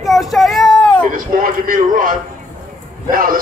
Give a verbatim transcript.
Go, Cheyenne! It is more to me to run. Now let's